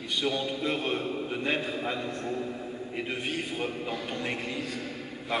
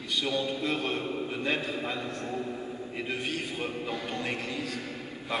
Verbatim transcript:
Ils seront heureux de naître à nouveau et de vivre dans ton Église par